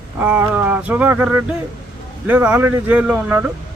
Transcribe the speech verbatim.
సుధాకర్ రెడ్డి లేదా ఆల్రెడీ జైల్లో ఉన్నాడు.